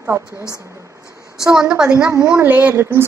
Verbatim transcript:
Top layer centre. So வந்து பார்த்தீங்கன்னா மூணு லேயர் இருக்குன்னு